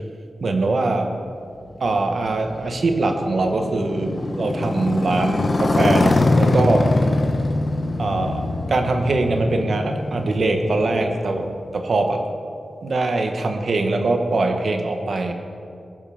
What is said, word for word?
เหมือนว่าอ่าอาอาชีพหลักของเราก็คือเราทำร้านกาแฟแล้วก็อ่าการทำเพลงเนี่ยมันเป็นงานอดิเรกตอนแรกแต่แต่พอแบบได้ทำเพลงแล้วก็ปล่อยเพลงออกไป